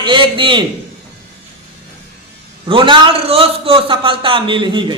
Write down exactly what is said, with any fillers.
एक दिन रोनाल्ड रोस को सफलता मिल ही गई।